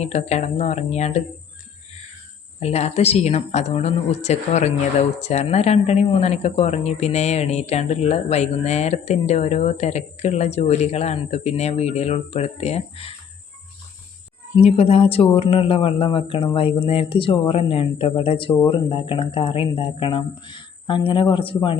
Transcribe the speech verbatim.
കേട്ടോ കിടന്നുറങ്ങിയാണ്ട് വല്ലാത്ത ക്ഷീണം. അതുകൊണ്ടൊന്ന് ഉച്ചക്ക് ഉറങ്ങിയതാണ്. ഉച്ചറിഞ്ഞ രണ്ടണി മൂന്നണിക്കൊക്കെ ഉറങ്ങി. പിന്നെ എണീറ്റാണ്ടുള്ള വൈകുന്നേരത്തിൻ്റെ ഓരോ തിരക്കുള്ള ജോലികളാണ് കേട്ടോ പിന്നെ വീഡിയോയിൽ ഉൾപ്പെടുത്തിയ. ഇനിയിപ്പോൾ ഇതാ ചോറിനുള്ള വെള്ളം വെക്കണം. വൈകുന്നേരത്ത് ചോറ് തന്നെയാണ് കേട്ടോ. ഇവിടെ ചോറ് ഉണ്ടാക്കണം, കറി ഉണ്ടാക്കണം, അങ്ങനെ കുറച്ച് പണി